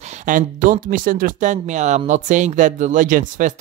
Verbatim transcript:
And don't misunderstand me, I'm not saying that the Legends Fest